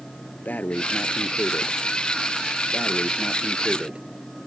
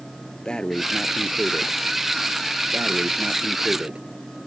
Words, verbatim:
Batteries not included. Batteries not included.